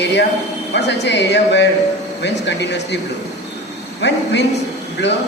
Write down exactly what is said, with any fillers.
area or such an area where winds continuously blow. When winds blow